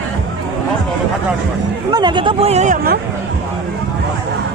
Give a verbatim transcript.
你们两个都不会游泳吗？